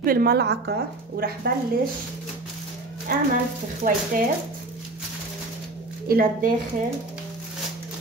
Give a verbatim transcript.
بالملعقة ورح بلش اعمل خويتات الى الداخل